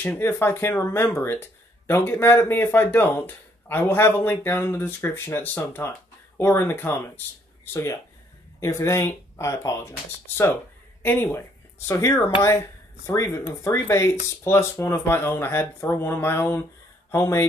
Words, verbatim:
if I can remember it. Don't get mad at me if I don't. I will have a link down in the description at some time. Or in the comments. So yeah. If it ain't, I apologize. So, anyway. So here are my three, three baits plus one of my own. I had to throw one of my own homemade